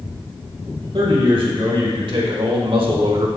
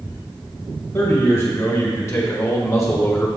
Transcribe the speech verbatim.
Thirty years ago you could take an old muzzleloader